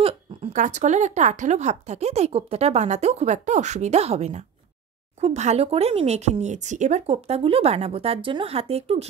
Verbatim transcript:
কাঁচকলার একটা আঠালো ভাব থাকে, তাই কোপ্তাটা বানাতেও খুব একটা অসুবিধা হবে না। খুব ভালো করে আমি মেখে নিয়েছি। এবার কোপ্তাগুলো বানাবো। তার জন্য হাতে একটু